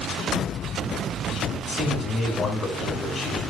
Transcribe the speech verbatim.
Seems to me one before the chief.